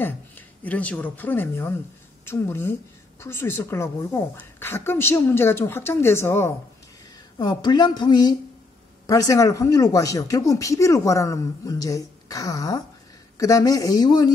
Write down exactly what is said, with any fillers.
이런 식으로 풀어내면 충분히 풀 수 있을 걸로 보이고, 가끔 시험 문제가 좀 확장돼서 어, 불량품이 발생할 확률을 구하시오. 결국은 피비를 구하라는 문제가, 그 다음에 에이 원이